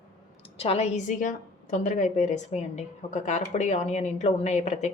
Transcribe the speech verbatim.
చాలా ఈజీగా తొందరగా అయిపోయే రెసిపీ అండి. ఒక కారపొడి, ఆనియన్ ఇంట్లో ఉన్నాయి ప్రతి